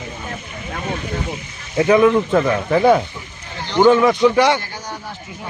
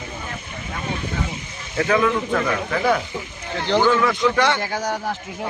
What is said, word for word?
এটা হলো রূপচাঁদা, তাই না? উড়াল মাছ কোনটা?